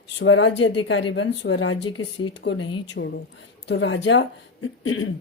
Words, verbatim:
स्वराज्य अधिकारी बन, स्वराज्य की सीट को नहीं छोड़ो। तो राजा